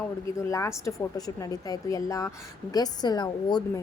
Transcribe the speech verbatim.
ಹುಡುಗಿದು last photoshoot ನಡೀತಾ ಇತ್ತು. ಎಲ್ಲ ಗೆಸ್ಟ್ ಎಲ್ಲ ಹೋದ್ಮೇಲೆ